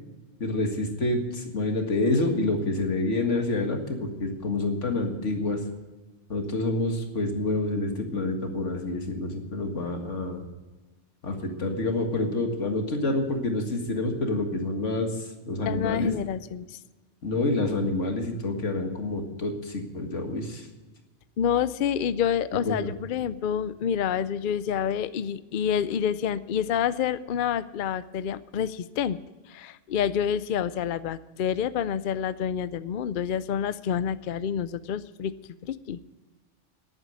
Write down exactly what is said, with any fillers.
resiste, imagínate eso y lo que se le viene hacia adelante, porque como son tan antiguas, nosotros somos pues nuevos en este planeta, por así decirlo, siempre nos va a, a afectar, digamos, por ejemplo, a nosotros ya no porque no existiremos, pero lo que son las, los Las nuevas animales, generaciones. no, y los animales y todo quedarán como tóxicos, ya, uy, No, sí, y yo, qué o sea, cosa. yo por ejemplo miraba eso, yo decía, ve, y, y, e- y decían, y esa va a ser una, bac- la bacteria resistente. Y ahí yo decía, o sea, las bacterias van a ser las dueñas del mundo, ellas son las que van a quedar y nosotros friki friki.